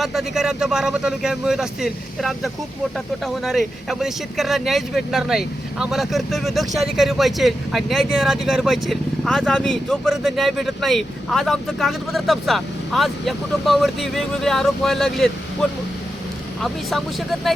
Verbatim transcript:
अधिकारी आमच्या बारामती तालुक्यात मिळत असतील तर आमचा खूप मोठा तोटा होणार आहे। यामध्ये शेतकऱ्याला न्यायच भेटणार नाही। आम्हाला कर्तव्य दक्ष अधिकारी पाहिजे आणि न्याय देणारे अधिकारी पाहिजे। आज आम्ही जोपर्यंत न्याय भेटत नाही, आज आमचं कागदपत्र तपसा, आज या कुटुंबावरती वेगवेगळे आरोप व्हायला लागलेत। पण आम्ही सांगू शकत नाही